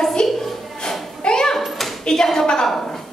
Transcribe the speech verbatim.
Así. ¡Ea! Y ya está apagado.